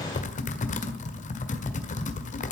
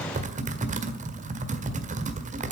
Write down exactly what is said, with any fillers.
(no speech)